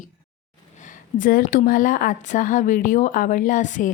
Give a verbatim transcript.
जर तुम्हाला आजचा हा व्हिडिओ आवडला असेल